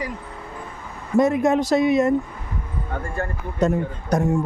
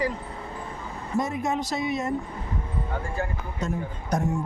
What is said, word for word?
May regalo sa'yo yan. Ate Janet po. Tanong, tanongin mo.